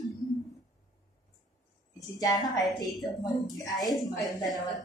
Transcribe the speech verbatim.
Si Jana kahit ito mag-ayos, maganda naman.